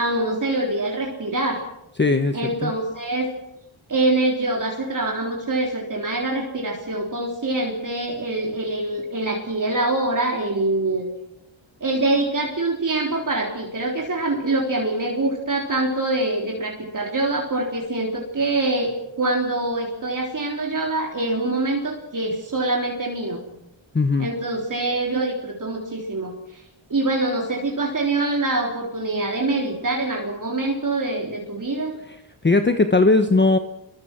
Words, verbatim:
a uno se le olvida el respirar. Sí, es cierto. Entonces, en el yoga se trabaja mucho eso, el tema de la respiración consciente, el, el, el aquí y el ahora, el, el dedicarte un tiempo para ti. Creo que eso es lo que a mí me gusta tanto de, de practicar yoga, porque siento que cuando estoy haciendo yoga es un momento que es solamente mío. Uh-huh. Entonces lo disfruto muchísimo. Y bueno, no sé si tú has tenido la oportunidad de meditar en algún momento de, de tu vida. Fíjate que tal vez no,